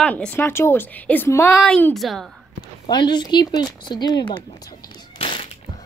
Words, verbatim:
It's not yours. It's mine. Finders keepers. So give me back my Tuckies.